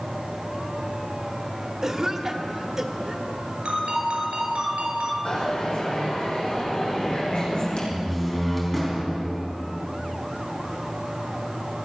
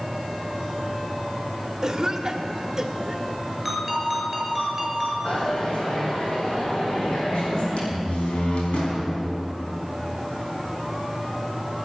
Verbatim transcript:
(no speech)